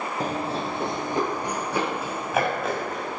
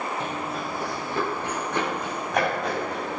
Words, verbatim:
(no speech)